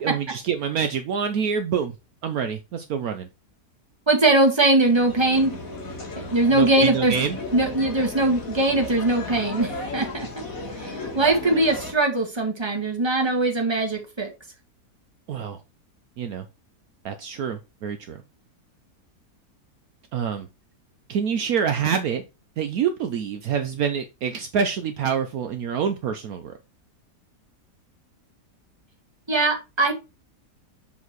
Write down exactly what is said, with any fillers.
Let me just get my magic wand here. Boom. I'm ready. Let's go running. What's that old saying? There's no pain. There's no, no gain if no there's game? no. There's no gain if there's no pain. Life can be a struggle sometimes. There's not always a magic fix. Well, you know, that's true. Very true. Um, can you share a habit that you believe has been especially powerful in your own personal growth? Yeah, I